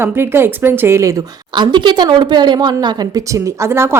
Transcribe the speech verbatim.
కంప్లీట్గా ఎక్స్ప్లెయిన్ చేయలేదు, అందుకే తను ఓడిపోయాడేమో అని నాకు అనిపించింది. అది నాకు